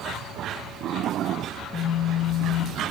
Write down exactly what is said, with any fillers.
(no speech)